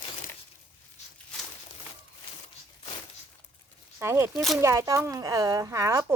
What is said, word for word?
สาเหตุที่คุณยายต้องเอ่อหาว่า